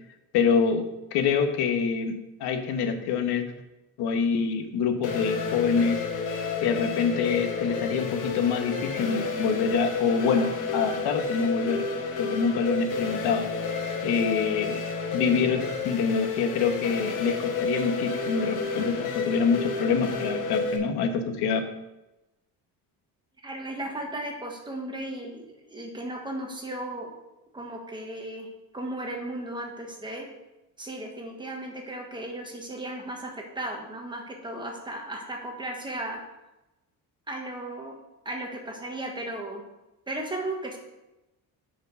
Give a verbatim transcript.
pero creo que hay generaciones o hay grupos de jóvenes que de repente se les haría un poquito más difícil volver a, o bueno, adaptarse, no volver, porque nunca lo han experimentado. Eh, vivir sin tecnología creo que les costaría muchísimo, de repente o tuvieran muchos problemas para adaptarse, ¿no?, a esta sociedad. Claro, es la falta de costumbre y el que no conoció como que cómo era el mundo antes de. Sí, definitivamente creo que ellos sí serían los más afectados, ¿no? Más que todo hasta, hasta acoplarse a, a, lo, a lo que pasaría, pero, pero es algo que